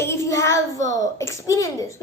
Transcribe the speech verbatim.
If you have uh, experienced this,